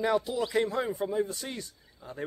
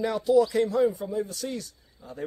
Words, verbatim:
Now Thor came home from overseas. Uh, they